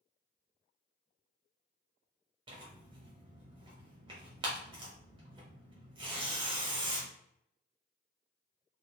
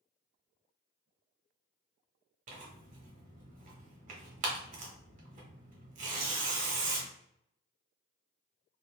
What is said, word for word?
(no speech)